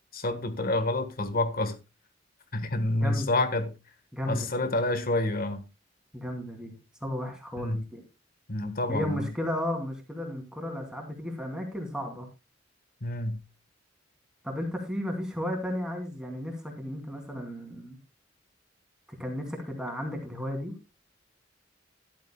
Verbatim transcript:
اتصلت بطريقة غلط فصباعه اتكسر. كان جامدة الصراحة كانت جامدة أثرت عليها شوية اه. جامدة دي إصابة وحشة خالص مم. دي. مم، هي طبعا. المشكلة اه المشكلة إن الكرة اللي ساعات بتيجي في أماكن صعبة. مم. طب أنت في مفيش هواية تانية عايز يعني نفسك إن أنت مثلا كان نفسك تبقى عندك الهواية دي؟